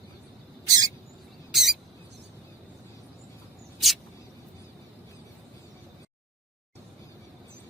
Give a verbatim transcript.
(no speech)